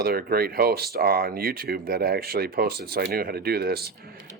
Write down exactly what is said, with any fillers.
Another great host on YouTube that actually posted, so I knew how to do this.